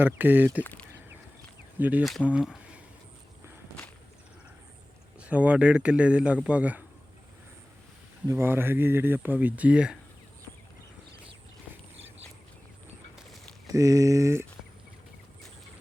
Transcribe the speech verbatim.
ਕਰਕੇ ਤੇ ਜਿਹੜੀ ਆਪਾਂ ਸਵਾ ਡੇਢ ਕਿੱਲੇ ਦੇ ਲਗਭਗ ਜਵਾਰ ਹੈਗੀ ਜਿਹੜੀ ਆਪਾਂ ਬੀਜੀ ਹੈ ਤੇ